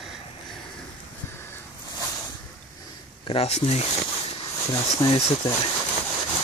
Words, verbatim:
Krásný, krásný jeseter.